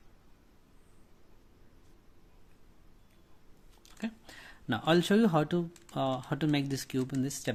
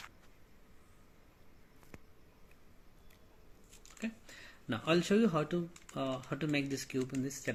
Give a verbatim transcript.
Okay, now I'll show you how to uh, how to make this cube in this step.